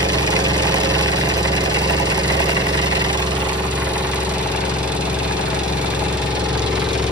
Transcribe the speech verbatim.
(no speech)